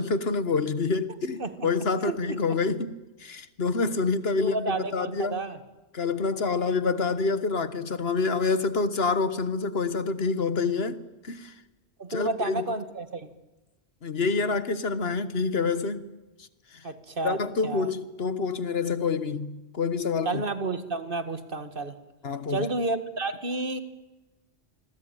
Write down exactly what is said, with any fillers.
तो तूने बोल ही दिए। वही साथ तो ठीक हो गई। तुमने सुनीता तू विलियम भी बता दे बता कौन सा दिया, था। कल्पना चावला भी बता दिया, फिर राकेश शर्मा भी। अब ऐसे तो चार ऑप्शन में से कोई सा तो ठीक होता ही है। तो तू चल कोई, बताना कौन सा है सही। यही है, राकेश शर्मा है, ठीक है वैसे। अच्छा चल अब तू अच्छा। पूछ, तू पूछ मेरे से कोई भी, कोई भी सवाल चल पूछ। मैं पूछता हूँ मैं पूछता हूँ चल। हाँ पूछ। चल तू ये बता कि